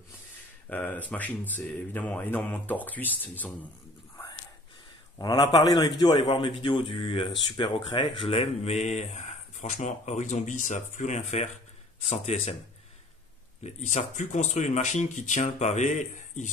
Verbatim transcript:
Euh, cette machine, c'est évidemment énormément de torque twist. Ils ont... On en a parlé dans les vidéos, allez voir mes vidéos du euh, Super Oakley, je l'aime, mais franchement, Horizon-B, ça ne savent plus rien faire sans T S M. Ils ne savent plus construire une machine qui tient le pavé. Ils